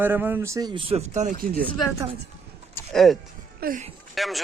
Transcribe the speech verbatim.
Kameramanımız Yusuf. Tan ikinci. Yusuf ben tanıdım. Evet.